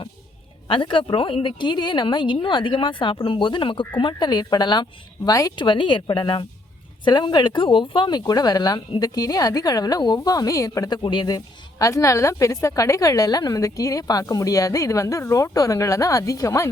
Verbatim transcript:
அதுக்கப்புறம் இந்த கீரையை நம்ம இன்னும் அதிகமாக சாப்பிடும்போது நமக்கு குமட்டல் ஏற்படலாம், வயிற்று வலி ஏற்படலாம், சிலவங்களுக்கு ஒவ்வாமை கூட வரலாம். இந்த கீரை அதிக அளவில் ஒவ்வாமை ஏற்படுத்தக்கூடியது. அதனால தான் பெருசாக கடைகள்ல எல்லாம் நம்ம இந்த கீரையை பார்க்க முடியாது. இது வந்து ரோட்டோரங்களில் தான் அதிகமாக